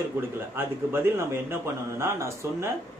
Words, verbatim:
கொடுக்கல. அதுக்கு பதில் நம்ம என்ன பண்ணணும்னா நான் சொன்ன